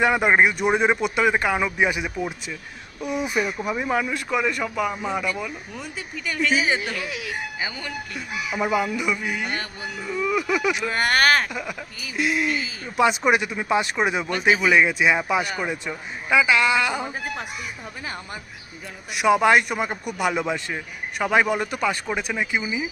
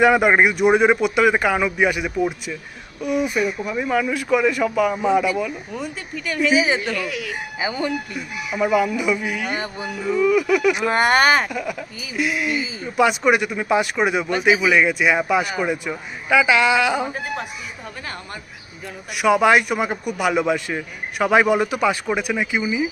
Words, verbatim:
জানা দরকার, কিন্তু জোরে জোরে পড়তে হবে যাতে কান অব্দি আসে যে পড়ছে। ও এরকম ভাবেই মানুষ করে সব মারা, বলো ফিটে ভেঙে যেত এমন কি। আমার বান্ধবী পাস করেছো, তুমি পাস করেছো বলতেই ভুলে গেছি। হ্যাঁ পাস করেছো, টাটা। সবাই তোমাকে খুব ভালোবাসে, সবাই বলো তো পাস করেছে নাকি উনি।